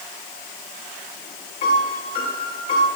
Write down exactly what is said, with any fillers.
(no speech)